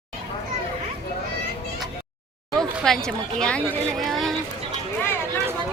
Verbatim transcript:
Oh, panca mo kiyan dyan na yan.